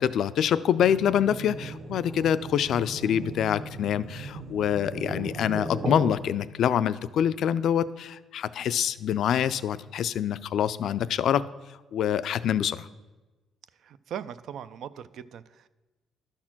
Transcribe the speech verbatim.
تطلع تشرب كوباية لبن دافية، وبعد كده تخش على السرير بتاعك تنام، ويعني أنا أضمن لك إنك لو عملت كل الكلام دوّة، هتحس بنُعاس وهتحس إنك خلاص ما عندكش أرق، وهتنام بسرعة. فاهمك طبعًا ومقدّر جدًا